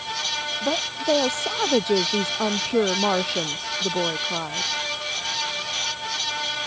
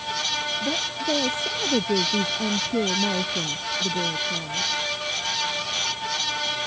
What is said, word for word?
"But they are savages, these unpure Martians," the boy cried.